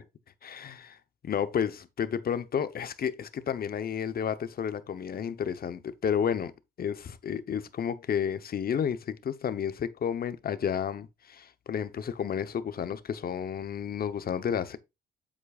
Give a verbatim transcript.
No, pues, pues de pronto, es que, es que también ahí el debate sobre la comida es interesante, pero bueno, es, e- es como que sí, los insectos también se comen allá, por ejemplo, se comen esos gusanos que son los gusanos de la, ce-